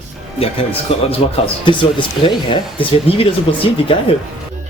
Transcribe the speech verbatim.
Ja, das war krass. Das war das Play, hä? Das wird nie wieder so passieren, wie geil.